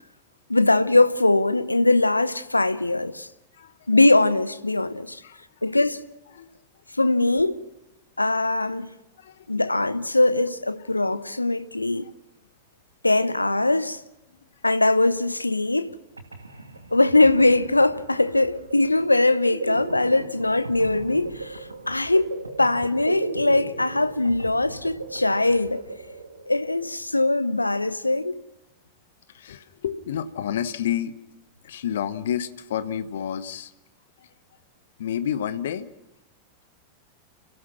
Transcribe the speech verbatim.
without your phone in the last five years? Be honest, be honest. Because for me, um, the answer is approximately ten hours, and I was asleep. When I wake up, and you know, when I wake up and it's not near me, I panic like I have lost a child. It is so embarrassing. You know, honestly, longest for me was maybe one day.